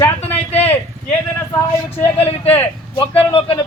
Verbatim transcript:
చేతనైతే ఏదైనా సహాయం చేయగలిగితే ఒకరినొకరిని